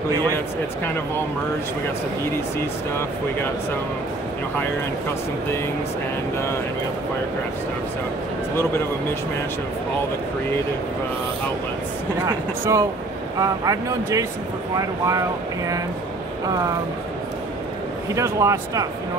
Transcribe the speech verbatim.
Yeah, it's, it's kind of all merged. We got some E D C stuff, we got some you know higher end custom things, and uh, and we got the Firecraft stuff. So it's a little bit of a mishmash of all the creative uh, outlets. Yeah. So um, I've known Jason for quite a while, and um, he does a lot of stuff. You know.